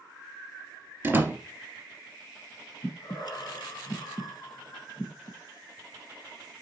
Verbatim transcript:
(no speech)